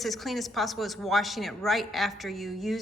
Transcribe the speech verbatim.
as clean as possible is washing it right after you use